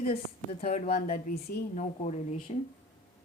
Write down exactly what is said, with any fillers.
This the third one that we see, no correlation.